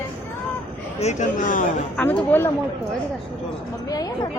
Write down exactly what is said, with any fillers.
আমি তো বললাম ওর তো মম্মি আইয়া না